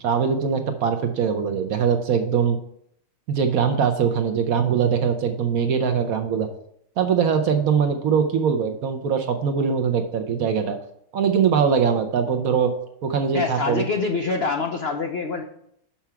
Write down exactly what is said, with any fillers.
ট্রাভেলের জন্য একটা পারফেক্ট জায়গা বলা যায়। দেখা যাচ্ছে একদম যে গ্রামটা আছে ওখানে, যে গ্রামগুলা দেখা যাচ্ছে একদম মেঘে ঢাকা গ্রামগুলা, তারপর দেখা যাচ্ছে একদম মানে পুরো কি বলবো একদম পুরো স্বপ্নপুরীর মতো দেখতে আর কি জায়গাটা। অনেক কিন্তু ভালো লাগে আমার। তারপর ধরো ওখানে যে হ্যাঁ, থাকো। সাজেকে যে বিষয়টা, আমার তো সাজেকে একবার